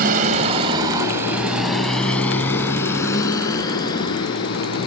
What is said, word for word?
(no speech)